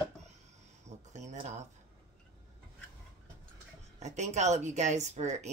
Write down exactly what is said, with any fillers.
We'll clean that off. I thank all of you guys for